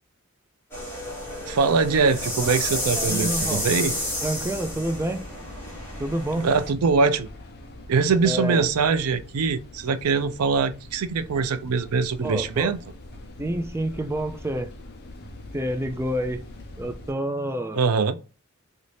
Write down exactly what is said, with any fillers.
Fala, Jeff, como é que você tá, meu E aí, amigo? meu Tudo irmão? bem? Tranquilo? Tudo bem? Tudo bom, Ah, cara? tudo ótimo. Eu recebi sua É, mensagem aqui. Você está querendo falar. O que que você queria conversar comigo mesmo sobre pô, investimento? sim, sim, que bom que você, você ligou aí. Eu tô, Aham.